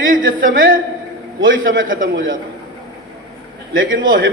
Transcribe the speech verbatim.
जिस समय कोई समय खत्म हो जाता, लेकिन वो